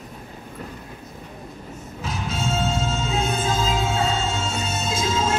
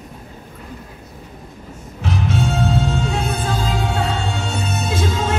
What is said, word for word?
(no speech)